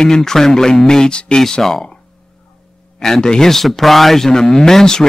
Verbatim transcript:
and trembling meets Esau. And to his surprise and immense